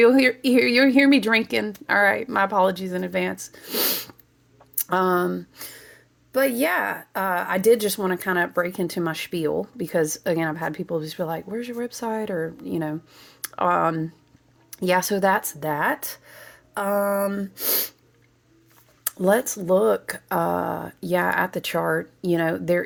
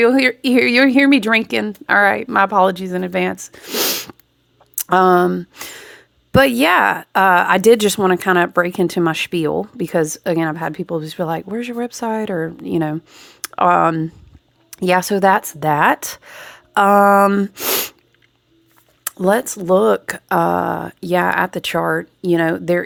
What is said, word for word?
You'll hear, you'll hear me drinking. All right. My apologies in advance. Um, but yeah, uh, I did just want to kind of break into my spiel because, again, I've had people just be like, where's your website? Or, you know, um, yeah, so that's that. Um, let's look, uh, yeah, at the chart. You know, there